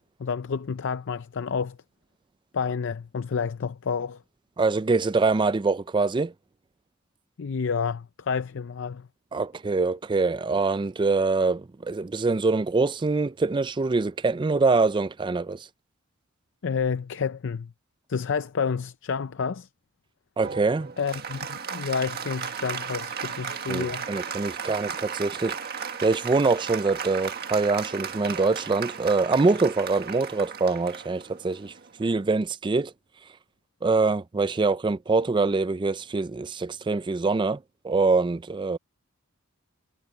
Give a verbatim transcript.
Und am dritten Tag mache ich dann oft Beine und vielleicht noch Bauch. Also gehst du dreimal die Woche quasi? Ja, drei, vier Mal. Okay, okay. Und äh, bist du in so einem großen Fitnessstudio, diese Ketten oder so ein kleineres? Äh, Ketten. Das heißt bei uns Jumpers. Okay. Ähm, ja, ich gehe ins Jumpers Nee, Fitnessstudio. Kenne kenn ich gar nicht tatsächlich. Ja, ich wohne auch schon seit äh, ein paar Jahren schon nicht mehr in Deutschland. Äh, am Motorfahrrad, Motorradfahren mache ich eigentlich tatsächlich viel, wenn es geht. Äh, weil ich hier auch in Portugal lebe. Hier ist viel, ist extrem viel Sonne. Und äh,